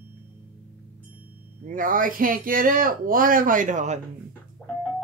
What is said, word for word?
No, I can't get it. What have I done?